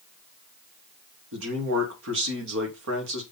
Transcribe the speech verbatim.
The dream work proceeds like Francis